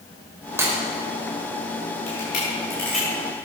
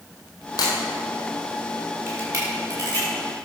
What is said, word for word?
(no speech)